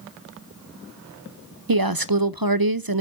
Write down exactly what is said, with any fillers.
He asked little parties and